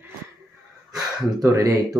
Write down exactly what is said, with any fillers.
ಅಂತೂ ರೆಡಿ ಆಯಿತು.